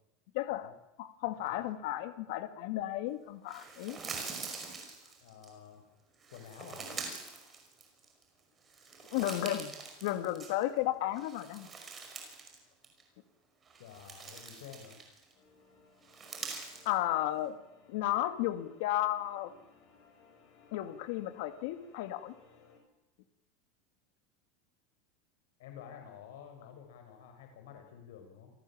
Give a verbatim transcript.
Chắc là không phải, không phải, không phải đáp án đấy, không phải. Ờ, quần áo à? Gần gần, gần gần tới cái đáp án đó rồi đó. Ờ, nó dùng cho dùng khi mà thời tiết thay đổi. Em đoán là nó nó được hay nó hay có mặt ở trên giường đúng không?